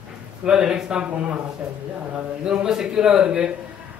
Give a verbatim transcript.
Linux தான் போகணும்னு ஆசை இருந்துச்சு. அதனால் இது ரொம்ப செக்யூராக இருக்குது.